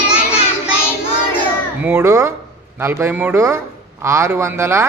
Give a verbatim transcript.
మూడు నలభై మూడు ఆరు వందల